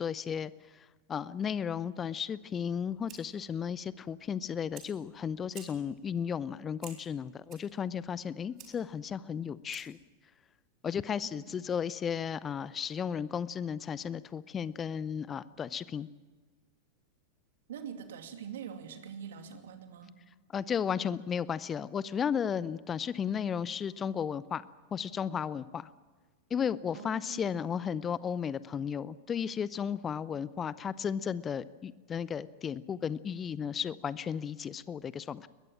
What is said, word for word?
做一些呃内容、短视频或者是什么一些图片之类的，就很多这种运用嘛，人工智能的，我就突然间发现，诶，这很像很有趣。我就开始制作了一些啊、呃使用人工智能产生的图片跟啊、呃短视频。那你的短视频内容也是跟医疗相关的吗？呃，这个完全没有关系了。我主要的短视频内容是中国文化或是中华文化，因为我发现啊我很多欧美的朋友对一些中华文化，它真正的寓那个典故跟寓意呢，是完全理解错误的一个状态。